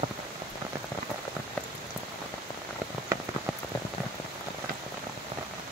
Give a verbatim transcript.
(no speech)